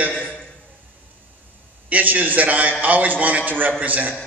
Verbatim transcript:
issues that I always wanted to represent.